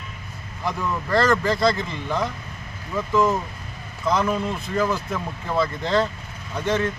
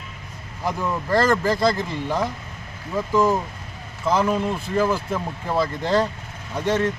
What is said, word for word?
ಅದು ಬೇಡ ಬೇಕಾಗಿರಲಿಲ್ಲ. ಇವತ್ತು ಕಾನೂನು ಸುವ್ಯವಸ್ಥೆ ಮುಖ್ಯವಾಗಿದೆ. ಅದೇ ರೀತಿ